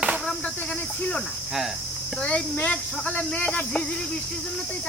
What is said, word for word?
প্রোগ্রামটা তো এখানে ছিল না। হ্যাঁ, তো এই মেঘ সকালে মেঘ আর ঝিঝিরি বৃষ্টির জন্য তো